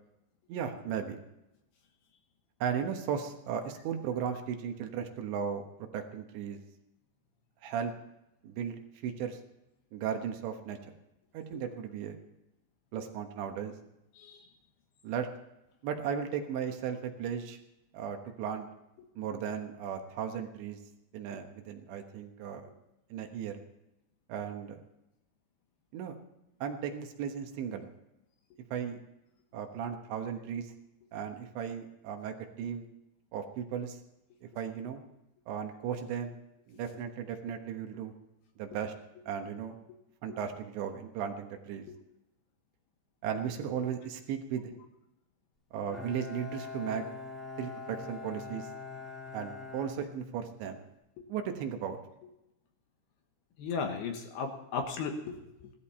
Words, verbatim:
Yeah, maybe. And you know, so uh, school programs teaching children to love, protecting trees, help build futures, guardians of nature. I think that would be a plus point nowadays. Let, but I will take myself a pledge uh, to plant more than a thousand trees in a within I think uh, in a year, and you know I'm taking this place in single. If I uh, plant thousand trees, and if I uh, make a team of peoples, if I you know uh, and coach them, definitely, definitely we will do the best and you know fantastic job in planting the trees. And we should always speak with uh, village leaders to make tree protection policies and also enforce them. What do you think about? Yeah, it's up, absolute.